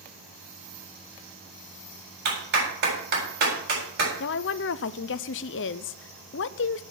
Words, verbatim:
Now I wonder if I can guess who she is. What do